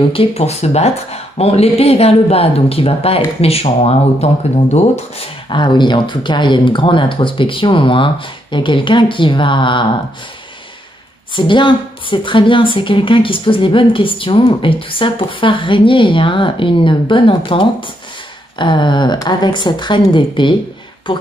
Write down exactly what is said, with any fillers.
Ok, pour se battre. Bon, l'épée est vers le bas, donc il va pas être méchant, hein, autant que dans d'autres. Ah oui, en tout cas, il y a une grande introspection. Hein. Il y a quelqu'un qui va... C'est bien, c'est très bien, c'est quelqu'un qui se pose les bonnes questions, et tout ça pour faire régner hein, une bonne entente euh, avec cette reine d'épée.